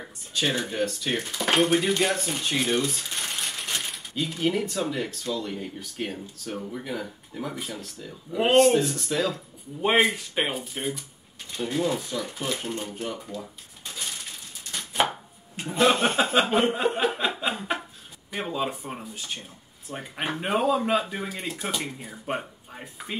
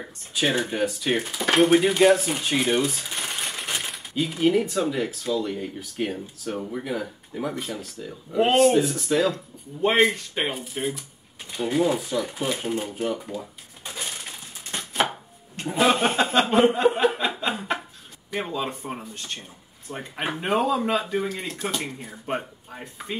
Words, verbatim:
cheddar dust here. But we do got some Cheetos. You, you need something to exfoliate your skin, so we're gonna, they might be kind of stale. Whoa. Is it stale? Way stale, dude. So you want to start crushing those up, boy. We have a lot of fun on this channel. It's like, I know I'm not doing any cooking here, but I feel